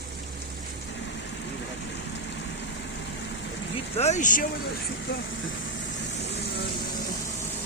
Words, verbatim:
Git daha iş yapacağız şurada.